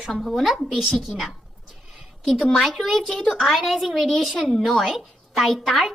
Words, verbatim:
সম্ভাবনা বেশি কিনা। কিন্তু মাইক্রোওয়েভ যেহেতু আয়নাইজিং রেডিয়েশন নয়, তাই তার